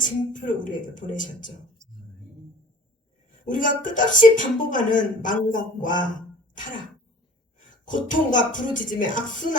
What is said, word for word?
증표를 우리에게 보내셨죠. 우리가 끝없이 반복하는 망각과 타락, 고통과 부르짖음의 악순환